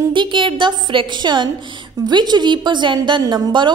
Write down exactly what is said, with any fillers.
indicate the fraction which represent the number of